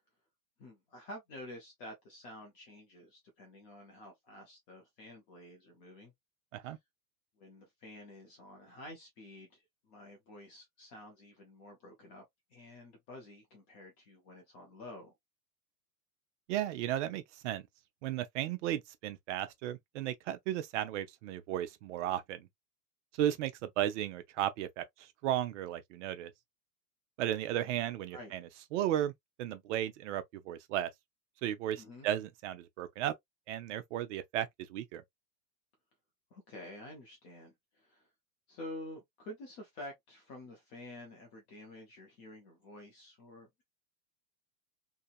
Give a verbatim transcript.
Hmm, I have noticed that the sound changes depending on how fast the fan blades are moving. Uh huh. When the fan is on high speed, my voice sounds even more broken up and buzzy compared to when it's on low. Yeah, you know, that makes sense. When the fan blades spin faster, then they cut through the sound waves from your voice more often. So this makes the buzzing or choppy effect stronger, like you notice. But on the other hand, when your Right. fan is slower, then the blades interrupt your voice less. So your voice Hmm. doesn't sound as broken up, and therefore the effect is weaker. Okay, I understand. So, could this effect from the fan ever damage your hearing or voice, or